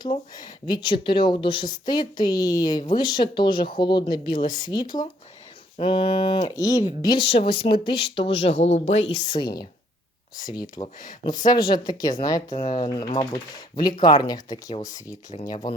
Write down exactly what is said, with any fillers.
від чотирьох до шести і вище теж холодне біле світло. І більше восьми тисяч то вже голубе і синє світло. Ну це вже таке, знаєте, мабуть, в лікарнях таке освітлення. Воно